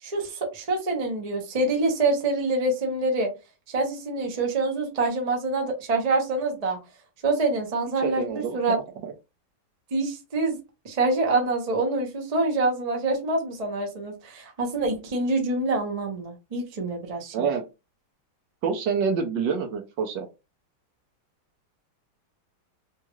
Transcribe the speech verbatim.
Şu so- şosenin diyor serili serserili resimleri şasisinin şoşonsuz taşımasına da- şaşarsanız da şosenin sansallaşmış Şaşırmadım. surat dişsiz şaşı anası onun şu son şansına şaşmaz mı sanarsınız? Aslında ikinci cümle anlamlı. İlk cümle biraz şey. Ha. Şose nedir biliyor musun? Şose.